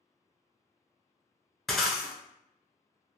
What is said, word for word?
(no speech)